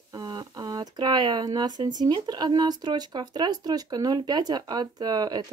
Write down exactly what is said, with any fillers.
от края на сантиметр одна строчка, а вторая строчка ноль целых пять от этого.